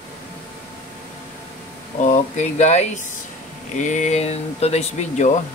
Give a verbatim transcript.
Okay guys, in today's video